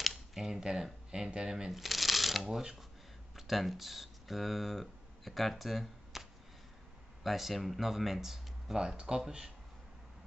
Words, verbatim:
é, inteira, é inteiramente convosco. Portanto, uh, a carta vai ser novamente Valete de Copas.